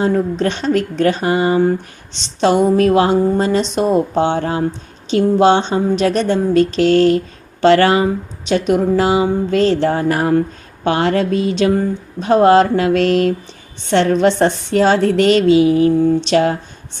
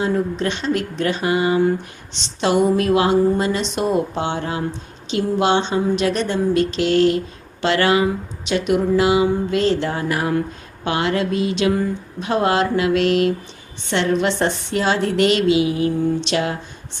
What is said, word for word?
అనుగ్రహ విగ్రహాం స్తౌమి వాంగ్మనసోపారాం కిం వాహం జగదంబికే పరాం చతుర్ణాం వేదానాం పారబీజం భవార్ణవే సర్వసస్యాదిదేవీం చ